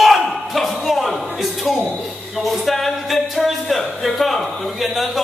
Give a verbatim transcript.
One plus one is two. You understand? Then Thursday, here come. Let me get another.